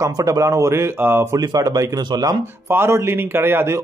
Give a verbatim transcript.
கம்ஃபர்டபுளான ஒரு fully fat பைக்னு சொல்லலாம். ஃபார்வர்ட் லீனிங் கிடையாது,